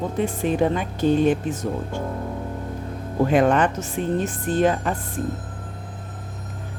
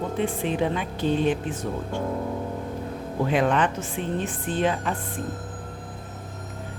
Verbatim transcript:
acontecera naquele episódio. O relato se inicia assim.